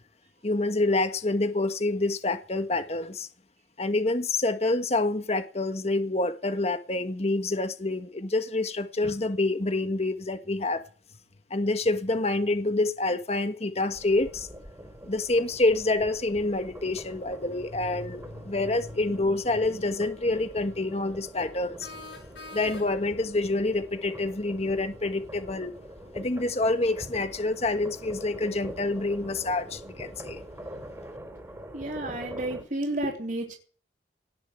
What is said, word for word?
Humans relax when they perceive these fractal patterns. And even subtle sound fractals like water lapping, leaves rustling, it just restructures the ba- brain waves that we have. And they shift the mind into this alpha and theta states, the same states that are seen in meditation, by the way. And whereas indoor silence doesn't really contain all these patterns, the environment is visually repetitive, linear, and predictable. I think this all makes natural silence feels like a gentle brain massage, we can say. Yeah, and I feel that nature